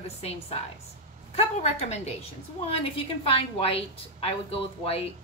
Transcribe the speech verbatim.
the same size. Couple recommendations. One, if you can find white, I would go with white.